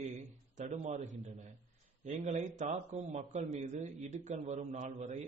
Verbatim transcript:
தடுமாறுகின்றன. எங்களை தாக்கும் மக்கள் மீது இடுக்கண் வரும் நாள் வரை